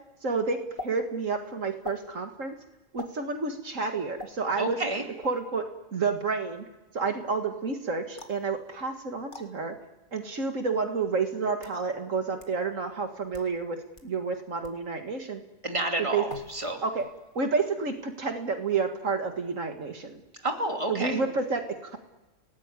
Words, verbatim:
So they paired me up for my first conference with someone who's chattier. So I okay. was, quote unquote, the brain. So I did all the research and I would pass it on to her. And she would be the one who raises our palette and goes up there. I don't know how familiar with you're with Model United Nations. Not at all. So okay, we're basically pretending that we are part of the United Nations. Oh, okay. So we represent a,